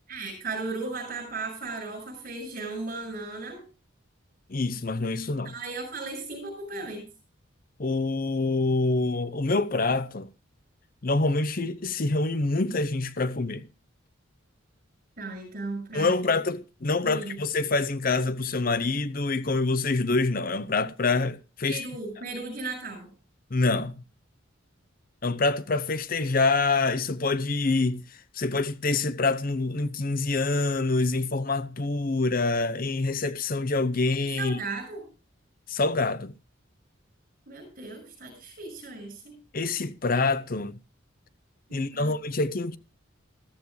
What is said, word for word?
É, caruru, vatapá, farofa, feijão, banana. Isso, mas não é isso não. Aí eu falei cinco acompanhamentos. O, o meu prato, normalmente se reúne muita gente para comer. Tá, então, Não é pra... um prato, não é um prato que Hum. você faz em casa pro seu marido e come vocês dois, não. É um prato para festejar. Peru, peru de Natal. Não. É um prato para festejar. Isso pode. Você pode ter esse prato no- em quinze anos, em formatura, em recepção de É alguém. salgado? Salgado. Meu Deus, tá difícil esse. Esse prato, ele normalmente é quentinho.